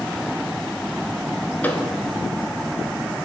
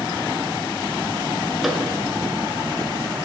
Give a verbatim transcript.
(no speech)